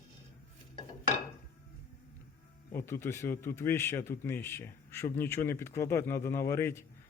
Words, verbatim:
Отут ось тут вище, а тут нижче. Щоб нічого не підкладати, треба наварити